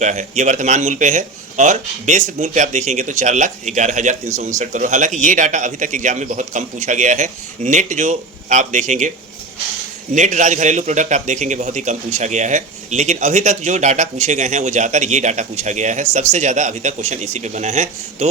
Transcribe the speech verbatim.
का है, ये वर्तमान मूल्य पे है, और बेस मूल्य पे आप देखेंगे तो चार लाख ग्यारह हज़ार तीन सौ उनसठ करोड़। हालांकि ये डाटा अभी तक एग्जाम में बहुत कम पूछा गया है। नेट जो आप देखेंगे, नेट राज घरेलू प्रोडक्ट आप देखेंगे बहुत ही कम पूछा गया है, लेकिन अभी तक जो डाटा पूछे गए हैं वो ज़्यादातर ये डाटा पूछा गया है। सबसे ज़्यादा अभी तक क्वेश्चन इसी पे बना है। तो